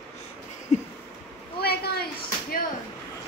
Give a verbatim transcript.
Oh, Akash, here.